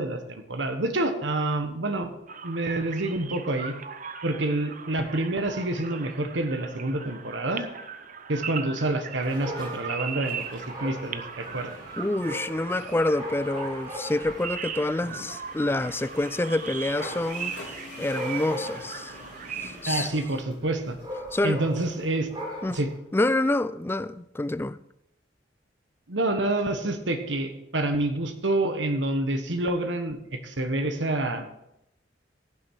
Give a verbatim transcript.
las temporadas. De hecho, uh, bueno, me desligo un poco ahí, porque el, la primera sigue siendo mejor que el de la segunda temporada, que es cuando usa las cadenas contra la banda de motociclistas, no sé si te acuerdas. Uy, no me acuerdo, pero sí recuerdo que todas las, las secuencias de pelea son hermosas. Ah, sí, por supuesto. Solo... Entonces, es... sí. No, no, no, no, continúa. No, nada más este que para mi gusto, en donde sí logran exceder esa